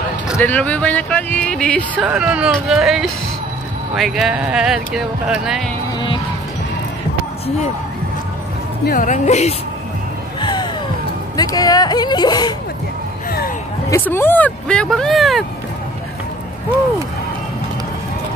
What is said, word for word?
Dan lebih banyak lagi di sana no guys. Oh my god, kita bakal naik. Cip. Ini orang guys. Udah kayak ini ya. Kayak semut, banyak banget. Uh.